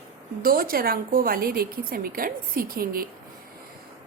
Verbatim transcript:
दो चरांकों वाले रेखीय समीकरण सीखेंगे।